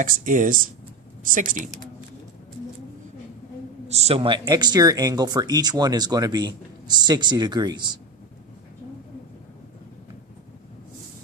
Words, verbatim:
x is sixty. So my exterior angle for each one is going to be sixty degrees.